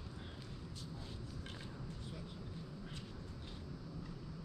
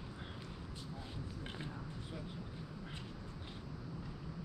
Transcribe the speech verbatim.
算出来。